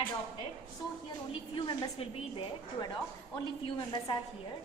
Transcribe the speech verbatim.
adopted. So here only few members will be there to adopt. Only few members are here.